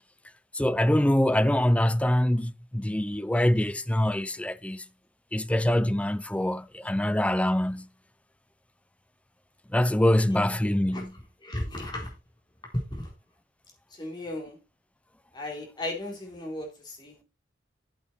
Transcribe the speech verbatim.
So I don't know. I don't understand the why there's now is like a, a special demand for another allowance. That's what is baffling me. To me, oh, I I don't even know what to say.